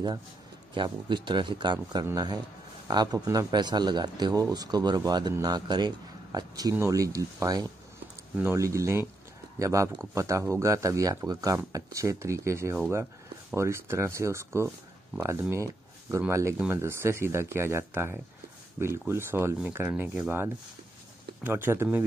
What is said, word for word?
कि आपको किस तरह से काम करना है। आप अपना पैसा लगाते हो उसको बर्बाद ना करें, अच्छी नॉलेज पाएं, नॉलेज लें। जब आपको पता होगा तभी आपका काम अच्छे तरीके से होगा और इस तरह से उसको बाद में गुरुमाले की मदद से सीधा किया जाता है, बिल्कुल सॉल्व में करने के बाद। और छत में